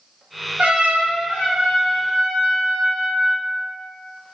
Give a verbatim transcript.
(no speech)